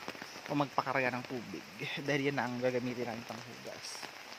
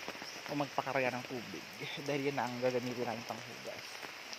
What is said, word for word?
o magpakaraya ng tubig dahil yan na ang gagamitin natin pang hugas.